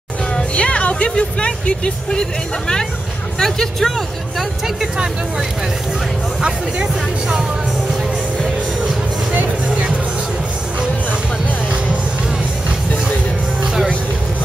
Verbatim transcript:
Uh, yeah, I'll give you flank. You just put it in the mat. Now just draw. Don't take your time. Don't worry about it. After that, we shall. Sorry.